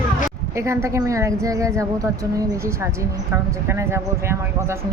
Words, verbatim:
এখান থেকে আমি আরেক জায়গায় যাবো, তার জন্য আমি বেশি সাজিনি, কারণ যেখানে যাবো সে আমার কথা শুনে